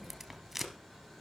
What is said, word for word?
(no speech)